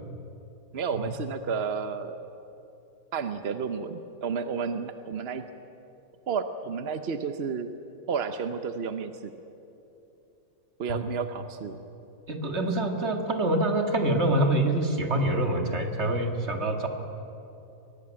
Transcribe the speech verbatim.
没有，我们是那个看你的论文，我们我们我们那一后我们那一届就是后来全部都是用面试，不要没有考试。哎不哎不是啊，这样看论文，那那看你的论文，他们一定是喜欢你的论文才才会想到找。